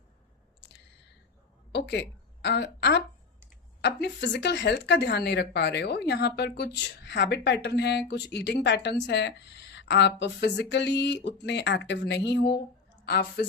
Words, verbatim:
Okay, आप अपनी physical health का ध्यान नहीं रख पा रहे हो। यहाँ पर कुछ हैबिट पैटर्न है, कुछ ईटिंग पैटर्न्स है, आप फिजिकली उतने एक्टिव नहीं हो, आप